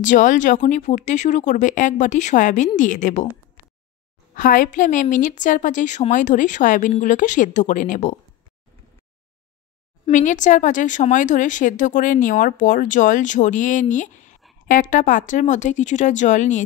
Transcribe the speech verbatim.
জল যখনই ফুটতে শুরু করবে এক বাটি সয়াবিন দিয়ে দেব। হাই ফ্লেমে মিনিট চার পাঁচেক সময় ধরে সয়াবিনগুলোকে সেদ্ধ করে নেব। মিনিট চার পাঁচেক সময় ধরে সেদ্ধ করে নেওয়ার পর জল ঝরিয়ে নিয়ে একটা পাত্রের মধ্যে কিছুটা জল নিয়ে